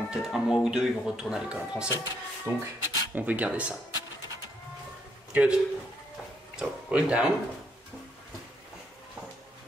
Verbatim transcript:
peut-être un mois ou deux, ils vont retourner à l'école en français. Donc, on veut garder ça. Good. So, going down.